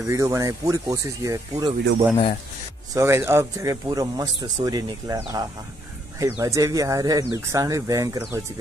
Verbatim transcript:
Video बनाई, पूरी कोशिश की है, पूरा वीडियो बनाया। सो गाइस अब जगह पूरा मस्त सूर्य निकला। हाँ हाँ भाई मजे भी आ रहे हैं, नुकसान भी भयंकर हो चुका है।